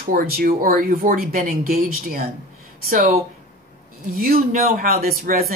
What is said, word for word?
towards you or you've already been engaged in. So you know how this resonates.